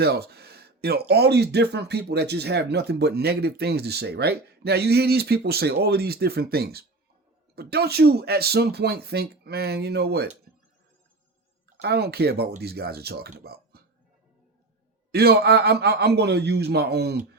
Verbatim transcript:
else. You know, all these different people that just have nothing but negative things to say, right? Now, you hear these people say all of these different things. But don't you at some point think, man, you know what? I don't care about what these guys are talking about. You know, I, I'm I'm going to use my own